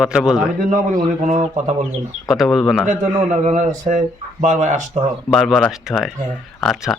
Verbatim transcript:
কথা বলবে আমি না বলি উনি কোনো কথা বলবো না কথা বলবো না এর জন্য ওনার কাছে বারবার আসতে হয় বারবার আসতে হয় আচ্ছা